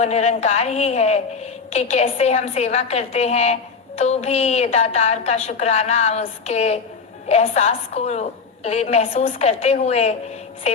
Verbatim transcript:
निरंकार ही है कि कैसे हम सेवा करते हैं तो भी ये दातार का शुक्राना, उसके एहसास को महसूस करते हुए